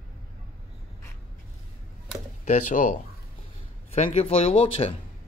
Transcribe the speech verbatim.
That's all. Thank you for your watching.